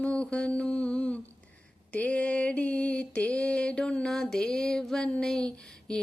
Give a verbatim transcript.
முகனும் தேடி தேடொன்னா தேவனை